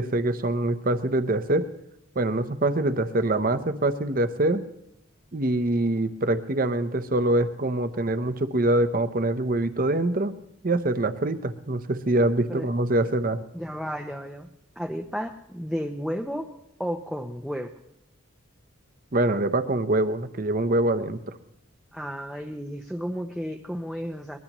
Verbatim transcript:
sé que son muy fáciles de hacer. Bueno, no son fáciles de hacer, la masa es fácil de hacer y prácticamente solo es como tener mucho cuidado de cómo poner el huevito dentro y hacerla frita. No sé si has visto Pero cómo se hace la... ya va, ya va, ya va. ¿Arepa de huevo o con huevo? Bueno, arepa con huevo, la que lleva un huevo adentro. Ay, eso como que, ¿cómo es? O sea,